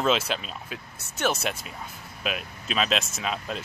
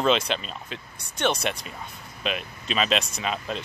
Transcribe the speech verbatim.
really set me off. It still sets me off, but do my best to not let it